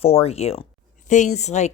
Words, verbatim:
for you. Things like